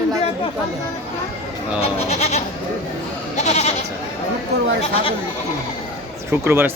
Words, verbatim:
শুক্রবার ছাগল শুক্রবার